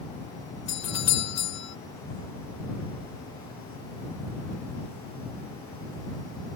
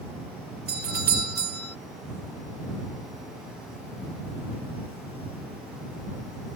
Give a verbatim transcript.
(no speech)